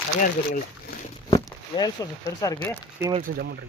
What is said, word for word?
தனியார் கறிகள் மேல்ஸ் கொஞ்சம் பெருசாக இருக்குது, ஃபீமேல்ஸ் ஜம்முன் இருக்குது.